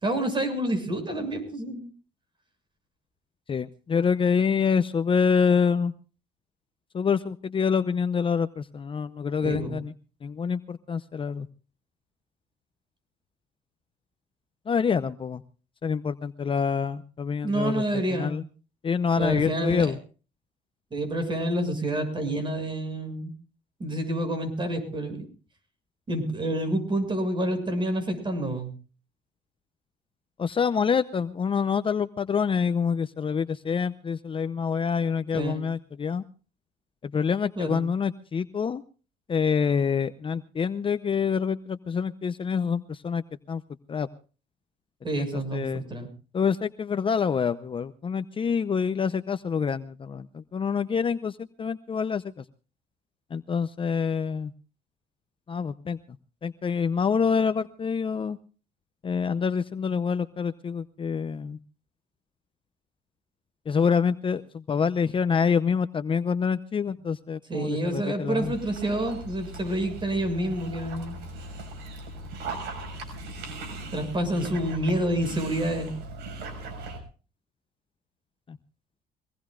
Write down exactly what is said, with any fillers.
Cada uno sabe cómo lo disfruta también, pues. Sí, yo creo que ahí es súper, súper subjetiva la opinión de la otra persona. No, no creo que Sí, tenga pues. ni- ninguna importancia, la verdad. No debería tampoco ser importante la, la opinión de No, no otros. Al debería. final, ellos no van a Pero al vivir tu final, vida. eh, sí, pero al final la sociedad está llena de, de ese tipo de comentarios, pero en, en algún punto como igual los terminan afectando. O sea, molesta, uno nota los patrones y como que se repite siempre, dice la misma weá y uno queda como medio Sí, choreado. El problema es que claro. cuando uno es chico, eh, no entiende que de repente las personas que dicen eso son personas que están frustradas. Sí, eso es Entonces, frustrante. tú pensás que es verdad la weá, pues, igual. Uno es chico y le hace caso a los grandes, de repente. Aunque uno no quiera, inconscientemente igual le hace caso. Entonces, no, pues penca. Penca y Mauro de la parte de ellos, eh, andar diciéndole weá a los caros chicos que, que seguramente sus papás le dijeron a ellos mismos también cuando eran chicos, entonces como que Sí, se o sea, repite es lo pura mismo. frustración, se, se proyectan ellos mismos, ya traspasan su miedo e inseguridades.